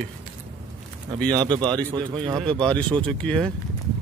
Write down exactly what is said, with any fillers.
अभी यहाँ पे बारिश हो चुकी है, यहाँ पे बारिश हो चुकी है।